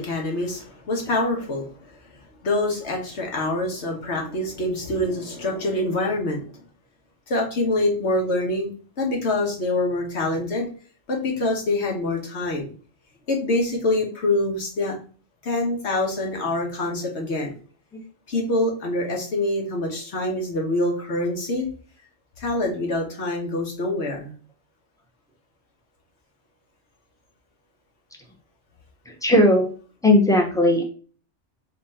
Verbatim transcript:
academies was powerful. Those extra hours of practice gave students a structured environment to accumulate more learning, not because they were more talented, but because they had more time. It basically proves the ten thousand hour concept again. People underestimate how much time is the real currency. Talent without time goes nowhere. True, exactly.